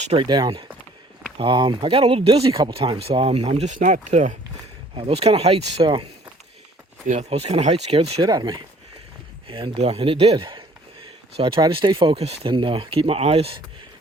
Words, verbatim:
straight down. Um, I got a little dizzy a couple times. Um, I'm just not, uh, uh, those kind of heights, uh, you know, those kind of heights scared the shit out of me. And, uh, and it did. So I try to stay focused and uh, keep my eyes